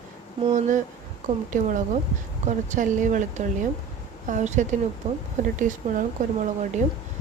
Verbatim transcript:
മൂന്ന് കുമ്പിമുളകും കുറച്ചല്ലി വെളുത്തുള്ളിയും ആവശ്യത്തിന് ഉപ്പും ഒരു ടീസ്പൂണോളം കുരുമുളക് പൊടിയും